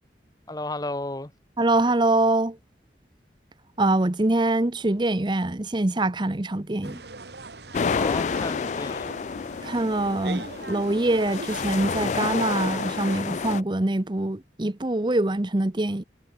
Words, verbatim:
h e l l o h e l l o h e l l o h e l l o 啊，我今天去电影院线下看了一场电影，哦，看了什么电影？看了娄烨之前在戛纳上面放过的那部一部未完成的电影。